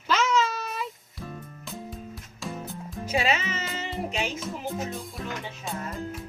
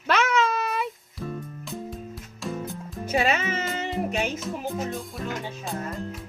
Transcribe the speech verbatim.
Bye! Tcharan! Guys, kumukulo-kulo na siya.